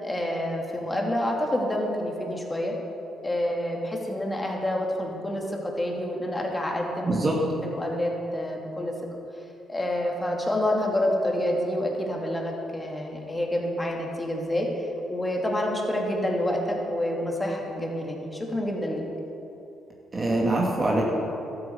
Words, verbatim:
آآ في مقابلة أعتقد ده ممكن يفيدني شوية، آآ بحيث إن أنا أهدى وأدخل بكل الثقة تاني وإن أنا أرجع أقدّم بالضبط. في المقابلات بكل ثقة. آآ فإن شاء الله أنا هاجرّب الطريقة دي وأكيد هابلّغك هي جابت معايا نتيجة إزاي، وطبعًا أنا باشكرك جدًا لوقتك و ونصايحك الجميلة دي، شكرًا جدًا ليك. آآ العفو على